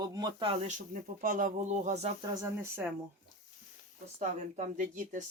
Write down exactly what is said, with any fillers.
Обмотали, щоб не попала волога. Завтра занесемо. Поставимо там, де діти